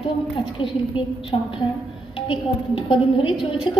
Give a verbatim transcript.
একদম আজকে শিল্পী সংখ্যা এই কদিন ধরেই চলছে তো